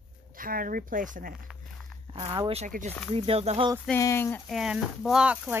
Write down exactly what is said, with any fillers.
Tired of replacing it. Uh, I wish I could just rebuild the whole thing in block like